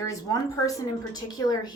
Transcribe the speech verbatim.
There is one person in particular